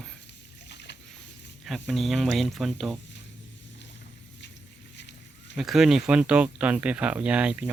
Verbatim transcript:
หากวันนี้ยังบ่เห็นฝนตกเมื่อคืนนี่ฝนตกตอนไปเผายายพี่น้